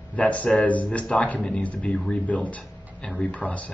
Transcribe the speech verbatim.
that says this document needs to be rebuilt and reprocessed.